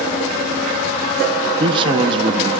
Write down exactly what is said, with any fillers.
These sounds would